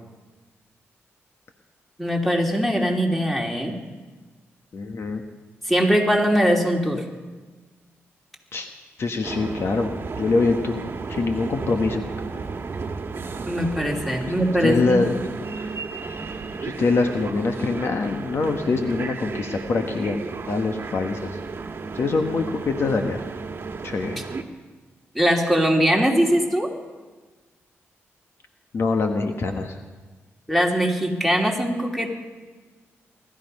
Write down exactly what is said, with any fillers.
Me parece una gran idea, ¿eh? Ujú. Siempre y cuando me des un tour. Sí, sí, sí, claro. Yo le doy el tour sin ningún compromiso. Me parece, me Si ustedes, parece. la- si ustedes las colombianas creen, ah, no, ustedes vienen a conquistar por aquí a, a los paisas. Ustedes son muy coquetas allá. Sí. ¿Las colombianas dices tú? No, las mexicanas. Las mexicanas son coquetas.